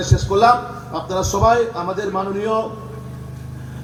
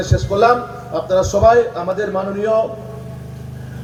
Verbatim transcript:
শেষ করলাম। আপনারা সবাই আমাদের মাননীয়